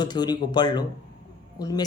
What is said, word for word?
theory को पढ़ लो, उनमें